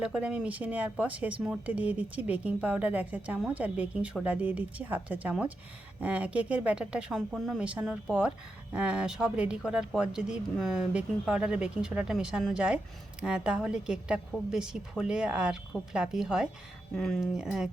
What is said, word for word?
ভালো করে আমি মিশিয়ে নেওয়ার পর শেষ মুহূর্তে দিয়ে দিচ্ছি বেকিং পাউডার এক চা চামচ আর বেকিং সোডা দিয়ে দিচ্ছি হাফ চা চামচ। কেকের ব্যাটারটা সম্পূর্ণ মেশানোর পর সব রেডি করার পর যদি বেকিং পাউডার আর বেকিং সোডাটা মেশানো যায় তাহলে কেকটা খুব বেশি ফোলে আর খুব ফ্লাফি হয়।